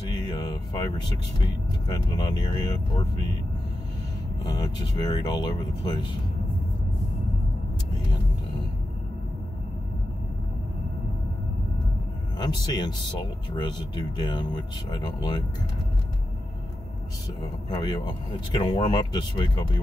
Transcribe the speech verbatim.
See, uh, five or six feet, depending on the area, four feet. Uh, it just varied all over the place. And uh, I'm seeing salt residue down, which I don't like. So probably, it's going to warm up this week. I'll be